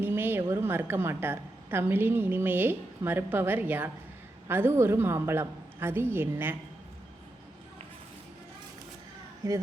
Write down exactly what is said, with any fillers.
இனிமே எவரும் மறுக்க மாட்டார். தமிழின் இனிமையை மறுப்பவர் யார்? அது ஒரு மாம்பழம். அது என்ன?